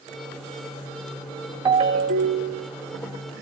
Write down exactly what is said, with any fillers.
(no speech)